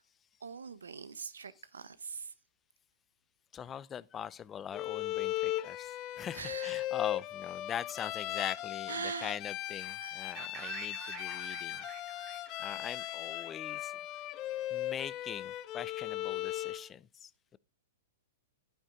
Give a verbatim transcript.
Own brains trick us. So how's that possible? Our own brain trick us. Oh no, that sounds exactly the kind of thing uh, I need to be reading. Uh, I'm always making questionable decisions.